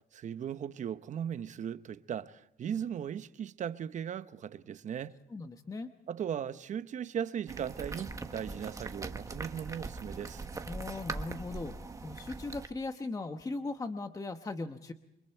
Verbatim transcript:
水分補給をこまめにするといったリズムを意識した休憩が効果的ですね。そうなんですね。あとは集中しやすい時間帯に大事な作業をまとめるのもおすすめです。ああ、なるほど。この集中が切れやすいのはお昼ご飯の後や作業の中